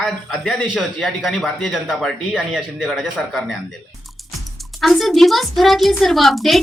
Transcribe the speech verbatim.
आज अध्यादेशच या ठिकाणी भारतीय जनता पार्टी आणि या शिंदे गटाच्या सरकारने आणलेला आहे. आमचे दिवसभरातले सर्व अपडेट